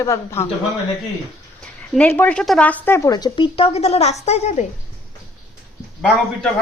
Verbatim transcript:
ভাঙবে নাকি? নেল পলিশটা তো রাস্তায় পড়েছে, পিঠটাও কি তাহলে রাস্তায় যাবে? ভাঙো পিঠটা।